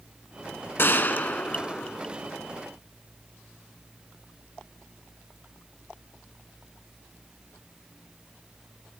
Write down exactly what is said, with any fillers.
(no speech)